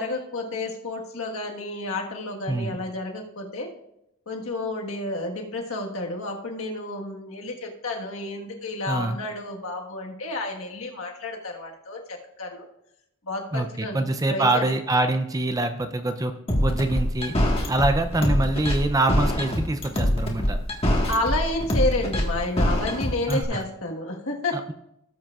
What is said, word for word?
జరగకపోతే స్పోర్ట్స్‌లో గానీ, ఆటల్లో గానీ హ్మ్. అలా జరగకపోతే కొంచెం డి డిప్రెస్ అవుతాడు. అప్పుడు నేను ఎళ్లి చెప్తాను. ఎందుకు ఇలా ఆ! ఉన్నాడు బాబు అంటే, ఆయనెళ్లి మాట్లాడతారు వాడితో చక్కగాను. ఓకే. కొంచెం బోధపరచడానికి సేపు ట్రై ఆడి చేస్తారు. ఆడించి, లేకపోతే కొంచెం బుజ్జగించి, అలాగా తనని మళ్ళీ నార్మల్ స్టేజ్‌కి తీసుకొచ్చేస్తారనమాట. అలా ఏం చేయరండి మా ఆయన. అవన్నీ నేనే ఆహా! చేస్తాను. ఆ!